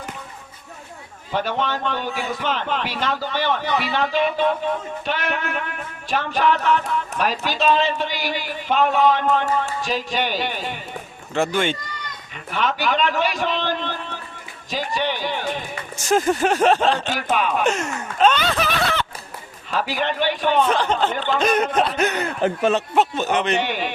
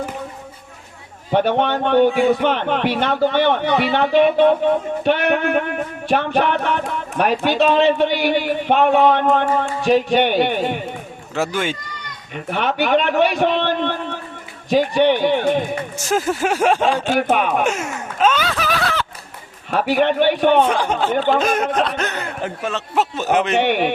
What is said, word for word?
Padawan to Tito Guzman. Pinaldo ngayon. Pinaldo. Turn. Jump shot. Night Pito referee. Foul on J J. Graduate. Happy graduation, J J. thirteen foul. Happy graduation. Agpalakpak mo. Okay.